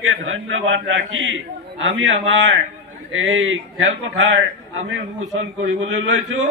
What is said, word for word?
ধন্যবাদ ৰাখি আমি আমাৰ এই খেলপথাৰ আমি উন্মোচন কৰিবলৈ লৈছো।